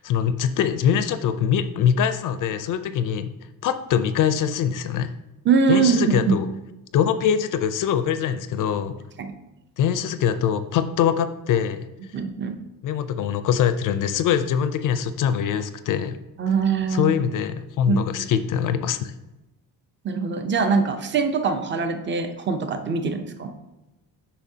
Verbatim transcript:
その、絶対、自分の人って僕見、見返すので、そういう時にパッと見返しやすいんですよね。うん。電子書籍だと、どのページとかすごいわかりづらいんですけど、確かに。電子書籍だとパッと分かってうんメモとかも残されてるんで、すごい自分的にはそっちの方がやりやすくて、うん。そういう意味で本の方が好きっていうのがありますね。なるほど。じゃあなんか付箋とかも貼られて本とかって見てるんですか？